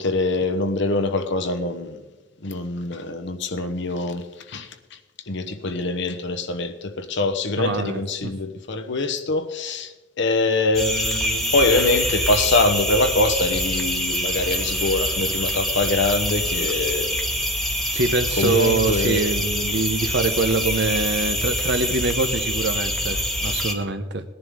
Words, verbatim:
mettere un ombrellone o qualcosa non, non, non sono il mio, il mio tipo di elemento, onestamente, perciò sicuramente ah, ti consiglio di fare questo. E poi ovviamente passando per la costa arrivi magari a Lisbona come prima tappa grande, che sì, penso comunque... sì, di, di fare quella come tra, tra le prime cose sicuramente, assolutamente.